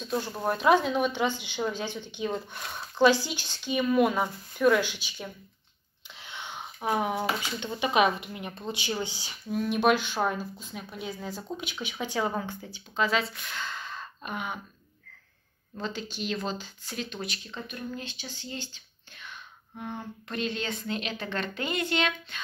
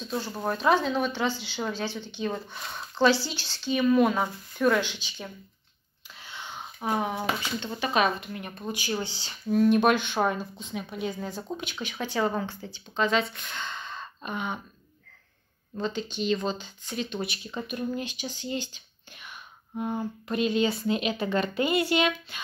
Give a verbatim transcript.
тоже бывают разные, но в этот раз решила взять вот такие вот классические моно-пюрешечки. В общем-то, вот такая вот у меня получилась небольшая, но вкусная, полезная закупочка. Еще хотела вам, кстати, показать вот такие вот цветочки, которые у меня сейчас есть. Прелестные. Это гортензия.